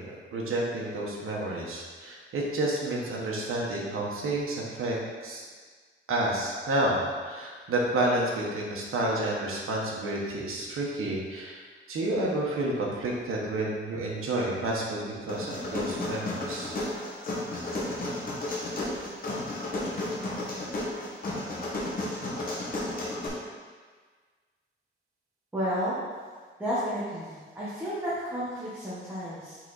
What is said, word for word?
rejecting those memories. It just means understanding how things affects us now. That balance between nostalgia and responsibility is tricky. Do you ever feel conflicted when you enjoy fast food because of those memories? Well, definitely. I feel that conflict sometimes.